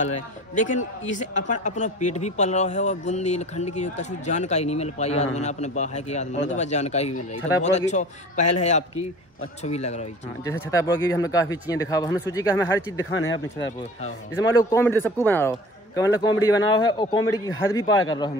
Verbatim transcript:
रहे, लेकिन इसे अपन अपना पेट भी पल रहा है और बुंदेलखंड की जो कुछ जानकारी नहीं मिल पाई आदमी ने अपने बाहर के आदमी तो बस जानकारी मिल रही है। बहुत अच्छा पहल है आपकी, अच्छा भी लग रहा है। हाँ, जैसे छतरपुर की भी हमने काफी चीजें दिखा, हमने सोची कि हमें हर चीज दिखाना है अपने छतरपुर। जैसे मान लो कॉमेडी सबको बना रहा हो, मतलब कॉमेडी बना रहा है और कॉमेडी की हद भी पार कर रहा है।